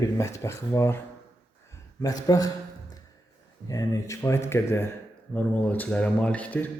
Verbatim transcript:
bir mətbəxi var. Mətbəx yəni kifayət qədər normal ölçülərə malikdir.